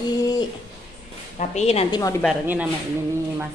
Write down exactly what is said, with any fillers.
Tapi nanti mau dibarengin sama ini nih, Mas.